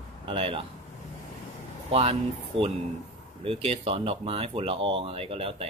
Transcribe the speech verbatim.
อะไรล่ะควันฝุ่นหรือเกสรดอกไม้ฝุ่นละอองอะไรก็แล้วแต่